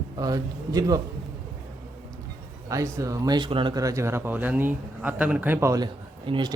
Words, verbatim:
जित आयज महेश कुर्डीकर राजा घरा पावले आनी आतां मेरेन खंय पावले इन्वेस्टिगेशन